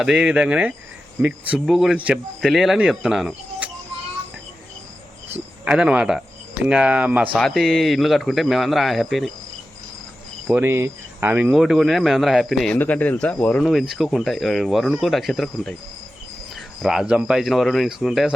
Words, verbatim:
అదేవిధంగానే మీకు సుబ్బు గురించి చెప్ తెలియాలని చెప్తున్నాను. అదనమాట. ఇంకా మా స్వాతి ఇల్లు కట్టుకుంటే మేమందరం హ్యాపీని, పోనీ ఆమె ఇంకోటి కొనినా మేమందరం హ్యాపీనే. ఎందుకంటే తెలుసా, వరుణ్ ఎంచుకోకుంటాయి, వరుణ్కు నక్షత్రకు ఉంటాయి. రాజు సంపాదించిన వరుణ్ ఎంచుకుంటే